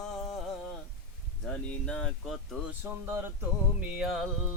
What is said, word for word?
জানি না কত সুন্দর তুমি আল্লাহ।